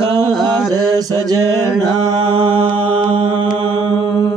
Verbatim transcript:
सजना।